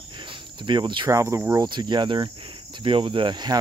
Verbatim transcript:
to be able to travel the world together, to be able to have